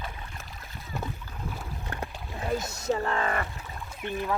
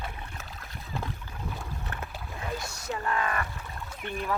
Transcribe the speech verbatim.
এই শালা চিংড়ি মাছ